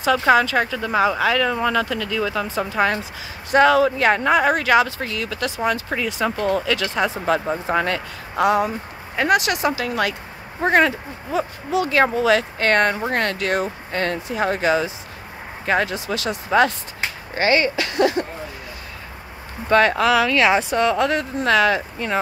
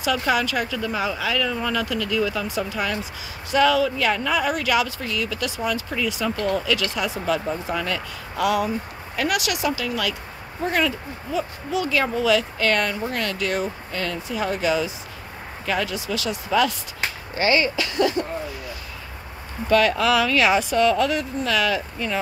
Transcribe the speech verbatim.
subcontracted them out. I don't want nothing to do with them sometimes. So yeah, not every job is for you, but this one's pretty simple. It just has some bed bugs on it. Um, and that's just something like we're gonna, we'll, we'll gamble with and we're gonna do and see how it goes. You gotta just wish us the best, right? Oh, yeah. But um, yeah, so other than that, you know,